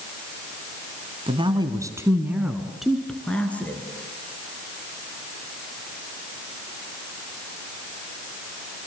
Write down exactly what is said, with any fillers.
The valley was too narrow, too placid.